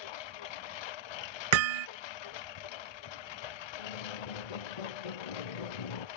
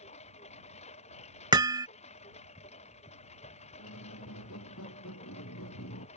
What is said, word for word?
(no speech)